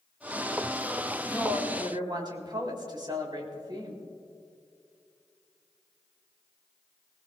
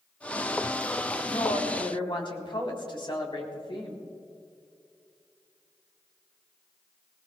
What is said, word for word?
Nor you're wanting poets to celebrate the theme.